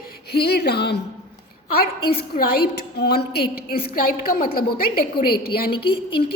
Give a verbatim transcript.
Hey Ram are inscribed on it. Inscribed का मतलब होता है डेकोरेट, यानी कि इनकी